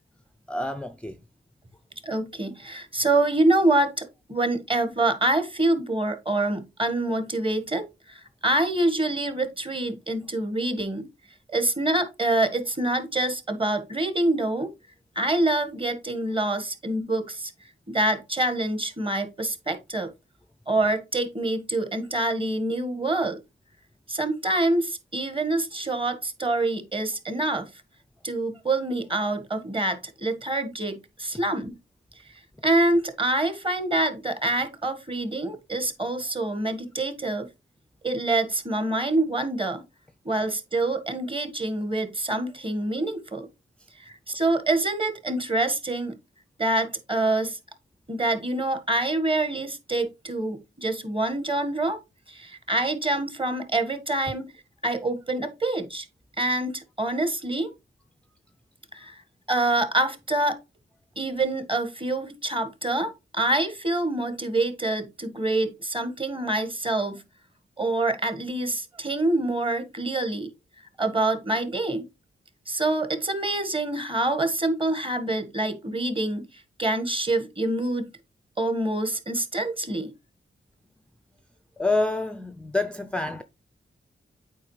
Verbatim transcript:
I'm okay. Okay, so you know what? Whenever I feel bored or unmotivated, I usually retreat into reading. It's not. Uh, it's not just about reading though. I love getting lost in books that challenge my perspective or take me to entirely new world. Sometimes even a short story is enough to pull me out of that lethargic slump. And I find that the act of reading is also meditative. It lets my mind wander while still engaging with something meaningful. So isn't it interesting that uh s- that you know I rarely stick to just one genre? I jump from every time I open a page. And honestly, uh, after even a few chapter, I feel motivated to create something myself or at least think more clearly about my day. So it's amazing how a simple habit like reading can shift your mood almost instantly. Uh, that's a fan.